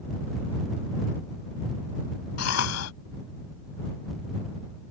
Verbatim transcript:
(no speech)